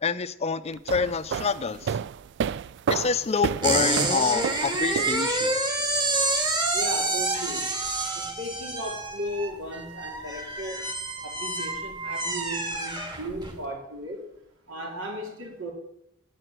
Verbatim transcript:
and his own internal struggles. It's a slow burn of appreciation. Yeah, totally. Speaking of slow burns and character appreciation, have you listened to part to it? And I'm still pro-